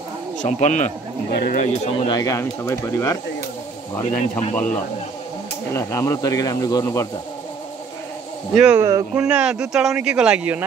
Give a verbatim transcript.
सम्पन्न गरेर यो समुदायका हामी सबै परिवार घर जान्छौँ बल्ल। यसलाई राम्रो तरिकाले हामीले गर्नुपर्छ। यो कुन्ना दुध चढाउने के को लागि हो?